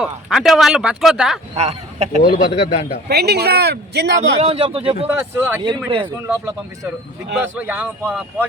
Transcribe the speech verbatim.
అంటే వాళ్ళు బతకొద్దా? వాళ్ళు బతకద్దా అంట. పెయింటింగ్ సార్ జిందాబాద్ చెప్తూ చెప్పు. లోపల పంపిస్తారు. బిగ్ బాస్ లో